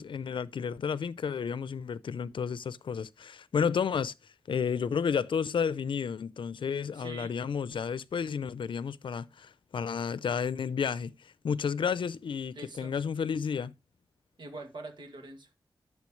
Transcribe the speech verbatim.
en el alquiler de la finca, deberíamos invertirlo en todas estas cosas. Bueno, Tomás, eh, yo creo que ya todo está definido, entonces Sí, hablaríamos ya después y nos veríamos para, para ya en el viaje. Muchas gracias y que listo. tengas un feliz día. Igual para ti, Lorenzo.